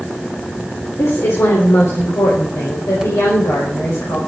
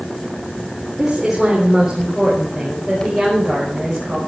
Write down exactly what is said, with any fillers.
This is one of the most important things, that the young gardener is called